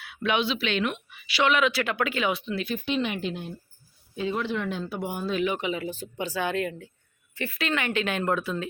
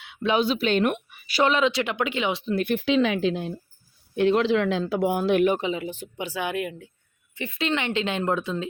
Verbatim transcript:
Blouse plain, shoulder వచ్చేటప్పటికి ఇలా వస్తుంది ఫిఫ్టీన్ నైంటీ నైన్. ఇది కూడా చూడండి ఎంత బాగుందో, ఎల్లో కలర్లో సూపర్ శారీ అండి. ఫిఫ్టీన్ నైంటీ నైన్ పడుతుంది.